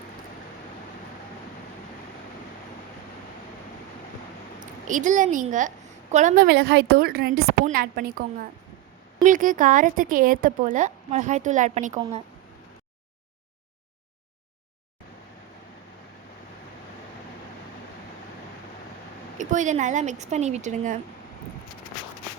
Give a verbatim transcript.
இதில் நீங்கள் குழம்பு மிளகாய்த்தூள் ரெண்டு ஸ்பூன் ஆட் பண்ணிக்கோங்க. உங்களுக்கு காரத்துக்கு ஏற்ற போல் மிளகாய்த்தூள் ஆட் பண்ணிக்கோங்க. இப்போ இதை நல்லா மிக்ஸ் பண்ணி விட்டுடுங்க.